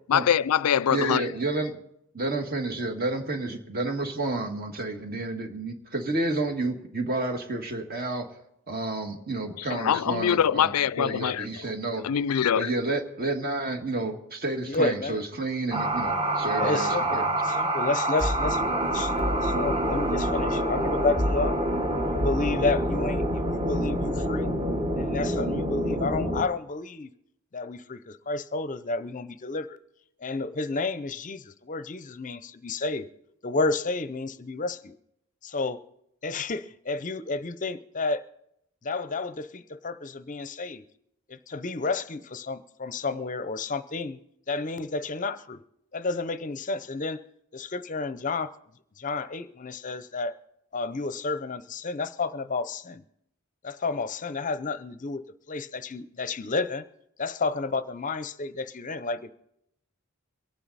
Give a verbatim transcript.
My bad, my bad, brother. Yeah, yeah, yeah, let, let him finish. Yeah, let him finish. Let him respond, Monte, and then because it, it is on you. You brought out a scripture, Al. Um, you know, kind of. I'm, I'm mute up. My um, bad, brother. Hunter. He said no. Let me mute up. But yeah, let let nine. You know, state his claim, yeah, so it's clean and you know, so everything's it's simple. simple. Let's let's let's. let's let me just finish. I'll give it back to y'all. You believe that you ain't. You believe you free, and that's something you believe. I don't. I don't believe that we free because Christ told us that we're gonna be delivered. And his name is Jesus. The word Jesus means to be saved. The word saved means to be rescued. So if you if you if you think that that would that would defeat the purpose of being saved, if to be rescued for some from somewhere or something, that means that you're not free. That doesn't make any sense. And then the scripture in John John eight, when it says that um, you are servant unto sin, that's talking about sin. That's talking about sin. That has nothing to do with the place that you that you live in. That's talking about the mind state that you're in. Like if